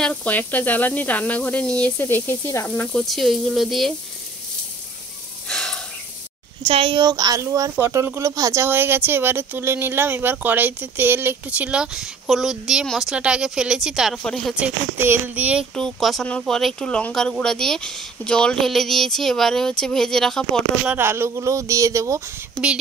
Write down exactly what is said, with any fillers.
আর কয়েকটা জ্বালানি রান্নাঘরে নিয়ে এসে রেখেছি, রান্না করছি ওইগুলো দিয়ে। যাই হোক, আলু আর পটলগুলো ভাজা হয়ে গেছে, এবারে তুলে নিলাম। এবার কড়াইতে তেল একটু ছিল, হলুদ দিয়ে মশলাটা আগে ফেলেছি, তারপরে হচ্ছে একটু তেল দিয়ে একটু কষানোর পরে একটু লঙ্কার গুঁড়া দিয়ে জল ঢেলে দিয়েছি। এবারে হচ্ছে ভেজে রাখা পটল আর আলুগুলোও দিয়ে দেবো।